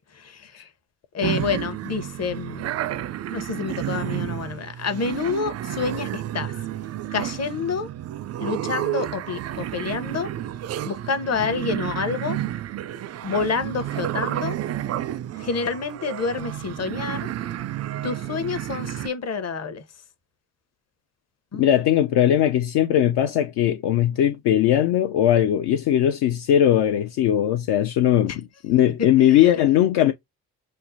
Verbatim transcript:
Eh, bueno, dice, no sé si me tocaba a mí o no, bueno, a menudo sueñas que estás cayendo, luchando o, pe- o peleando, buscando a alguien o algo, volando, flotando. Generalmente duermes sin soñar. Tus sueños son siempre agradables. Mira, tengo el problema que siempre me pasa que o me estoy peleando o algo. Y eso que yo soy cero agresivo. O sea, yo no, ne- en mi vida nunca me